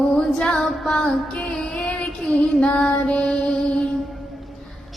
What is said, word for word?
রোজা পাকের কিনারে